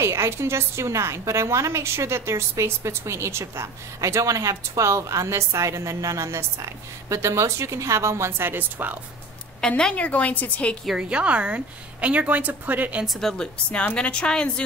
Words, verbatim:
I can just do nine, but I want to make sure that there's space between each of them. I don't want to have twelve on this side and then none on this side, but the most you can have on one side is twelve. And then you're going to take your yarn and you're going to put it into the loops. Now I'm going to try and zoom